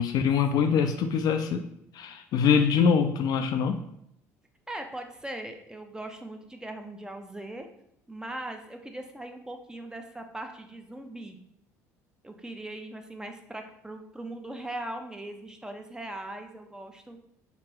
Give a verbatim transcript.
seria uma boa ideia se tu quisesse ver ele de novo, tu não acha não? É, pode ser. Eu gosto muito de Guerra Mundial Z, mas eu queria sair um pouquinho dessa parte de zumbi. Eu queria ir assim mais para o mundo real mesmo, histórias reais. Eu gosto.